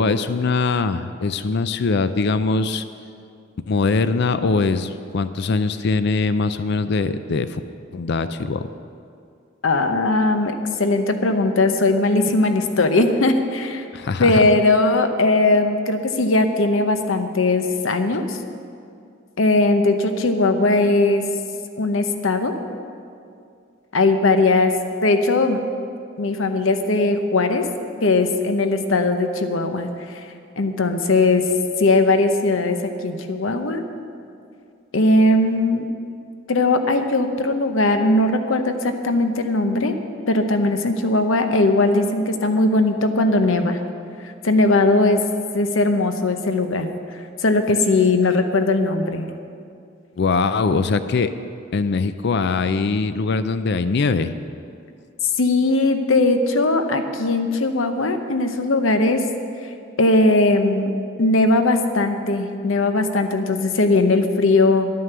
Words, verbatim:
¿Es una, es una ciudad, digamos, moderna o es cuántos años tiene más o menos de, de fundada Chihuahua? Ah, excelente pregunta. Soy malísima en historia, pero eh, creo que sí ya tiene bastantes años. Eh, de hecho, Chihuahua es un estado. Hay varias, de hecho, mi familia es de Juárez, que es en el estado de Chihuahua. Entonces, sí hay varias ciudades aquí en Chihuahua. Em, creo hay otro lugar, no recuerdo exactamente el nombre, pero también es en Chihuahua e igual dicen que está muy bonito cuando neva. Ese nevado es, es hermoso ese lugar, solo que sí, no recuerdo el nombre. Wow, o sea que en México hay lugares donde hay nieve. Sí, de hecho, aquí en Chihuahua, en esos lugares, eh, neva bastante, neva bastante, entonces se viene el frío